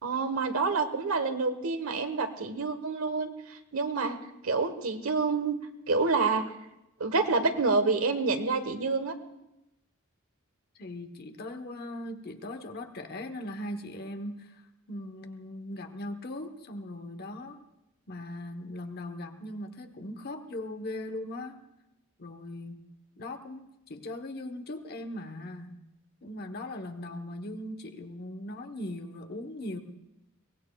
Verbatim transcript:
Ờ, mà đó là cũng là lần đầu tiên mà em gặp chị Dương luôn, nhưng mà kiểu chị Dương kiểu là rất là bất ngờ vì em nhận ra chị Dương á. Thì chị tới qua chị tới chỗ đó trễ nên là hai chị em ừm, gặp nhau trước xong rồi đó, mà lần đầu gặp nhưng mà thấy cũng khớp vô ghê luôn á. Rồi đó, cũng chị chơi với Dương trước em mà, nhưng mà đó là lần đầu mà Dương chịu nói nhiều rồi uống nhiều.